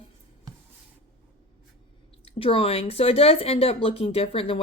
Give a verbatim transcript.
drawing. So it does end up looking different than what